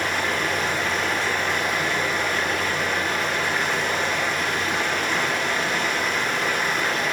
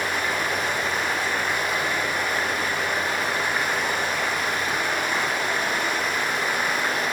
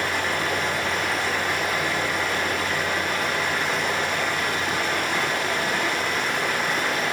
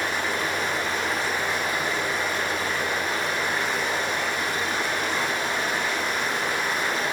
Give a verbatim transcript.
(no speech)